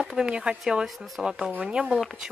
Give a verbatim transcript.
Мне хотелось, но салатового не было почему-то.